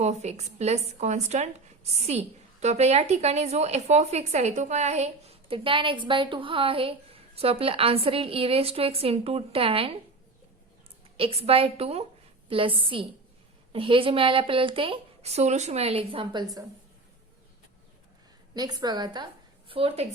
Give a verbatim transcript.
Of x plus constant C. तो आपल्या या ठिकाणी जो एफ ऑफ एक्स आहे तो काय आहे तर टॅन एक्स बाय टू हा आहे. सो आपलं आन्सर येईल E raise to x into tan x by two plus C. हे जे मिळाले आपल्याला ते सोल्युशन मिळाले एक्झाम्पलचं. नेक्स्ट बघा आता फोर्थ